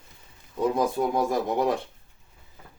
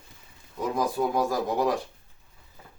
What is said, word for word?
Olmazsa olmazlar babalar.